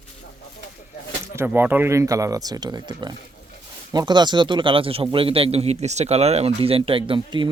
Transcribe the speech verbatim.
এটা bottle green colour আছে, এটা দেখতে পারেন। মোট কথা আছে যতগুলো কালার আছে সবগুলো কিন্তু একদম হিট লিস্টের কালার এবং ডিজাইনটা একদম প্রিমিয়াম